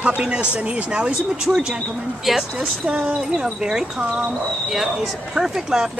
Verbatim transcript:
puppiness, and he's now he's a mature gentleman. Yep. He's just, uh, you know, very calm. Yep. He's a perfect lap dog.